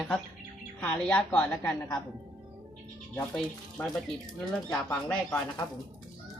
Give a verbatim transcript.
นะครับหาระยะก่อนแล้วกันนะครับผมเดี๋ยวไปมาประจิตเริ่มจากฝั่งแรกก่อนนะครับผม